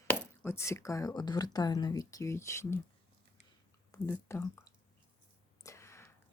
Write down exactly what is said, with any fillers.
Отсікаю, одвертаю на віки вічні. Буде так.